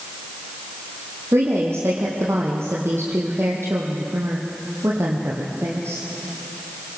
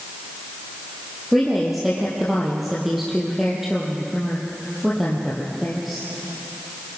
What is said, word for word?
Three days they kept the bodies of these two fair children from earth with uncovered face.